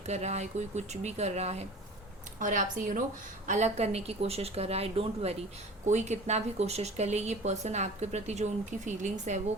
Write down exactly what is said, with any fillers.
कर रहा है, कोई कुछ भी कर रहा है और आपसे यू नो अलग करने की कोशिश कर रहा है, डोंट वरी, कोई कितना भी कोशिश कर ले, ये पर्सन आपके प्रति जो उनकी फीलिंग्स है वो